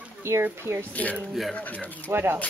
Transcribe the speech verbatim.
ear piercing. Yeah, yeah, yeah. What else?